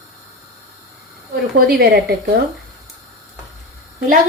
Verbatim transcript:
ஒரு கொதி வரட்டுக்கும். மிளகு